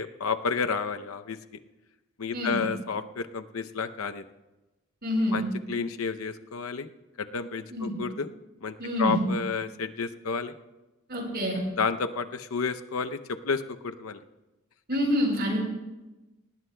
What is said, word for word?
ప్రాపర్‌గా రావాలి ఆఫీస్‌కి. మిగతా హ్మ్. సాఫ్ట్‌వేర్ కంపెనీస్‌లాగా కాదిది. హుహు. మంచి క్లీన్ షేవ్ చేసుకోవాలి. గడ్డం హ్మ్. పెంచుకోకూడదు. మంచి హ్మ్. క్రాప్ సెట్ జేసుకోవాలి. ఓకే. దాంతో పాటు షూ ఏసుకోవాలి. చెప్పులేసుకోకూడదు మళ్ళీ. హుహు. అన్